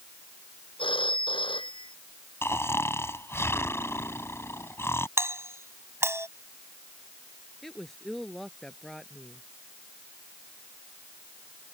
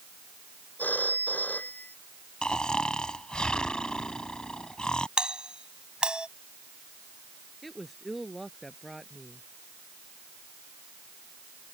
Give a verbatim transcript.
It was ill luck that brought me